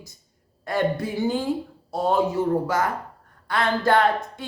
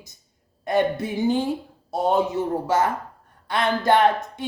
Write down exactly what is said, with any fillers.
uh, Bini or Yoruba, and that